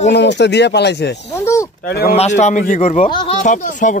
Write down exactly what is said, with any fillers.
কোন অবস্থা দিয়ে পালাইছে বন্ধু এখন মাছটা আমি কি করব সব সব